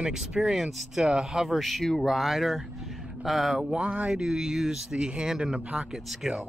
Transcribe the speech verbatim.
An experienced uh, hover shoe rider, uh, why do you use the hand in the pocket skill?